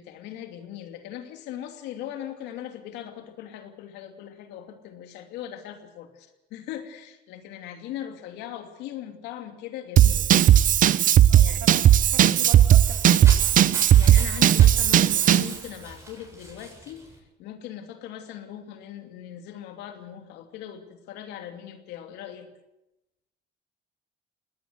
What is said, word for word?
بتعملها جميل، لكن انا بحس المصري اللي هو انا ممكن اعملها في البيت، اقعد احط كل حاجه وكل حاجه وكل حاجه واحط مش عارف ايه وادخلها في الفرن. لكن العجينه رفيعه وفيهم طعم كده جميل. اه يعني فانا بحب برضه اكتر في البيت. يعني انا عندي مثلا نوع ممكن ابعتهولك دلوقتي، ممكن نفكر مثلا نروح ونن- ننزلوا مع بعض، نروح او كده وتتفرجي على المنيو بتاعه، ايه رايك؟